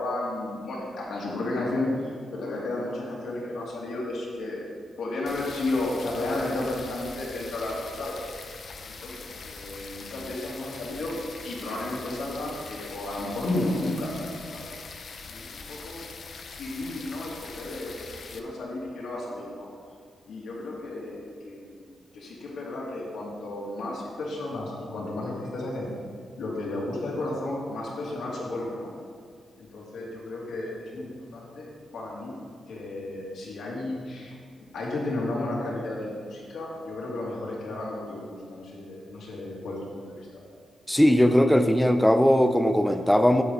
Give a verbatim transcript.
Bueno, a su propia canción, pero también quedan muchas canciones que no han salido que podrían haber sido, o sea, realmente no precisamente dentro de la gustada. Muchas de esas no han salido y probablemente salgan, o a lo mejor nunca. Y si no, es que va a salir y que no va a salir, ¿no? Y yo creo que, que, que sí que es verdad que cuanto más personas, cuanto más artistas hacen lo que les gusta de corazón, más personal se vuelve. Entonces yo creo que es muy importante para mí que si hay, hay que tener una buena calidad de música, yo creo que lo mejor es que hagan lo que les gusta, no sé, no sé cuál es tu punto de vista. Sí, yo creo que al fin y al cabo, como comentábamos,